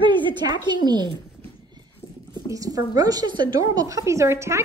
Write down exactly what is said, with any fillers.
Everybody's attacking me. These ferocious, adorable puppies are attacking